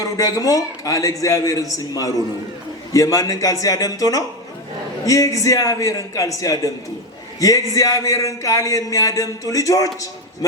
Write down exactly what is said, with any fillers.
ደግሞ ቃል እግዚአብሔርን ሲማሩ ነው። የማንን ቃል ሲያደምጡ ነው? የእግዚአብሔርን ቃል ሲያደምጡ። የእግዚአብሔርን ቃል የሚያደምጡ ልጆች